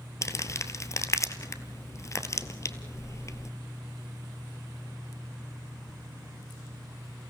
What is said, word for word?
(no speech)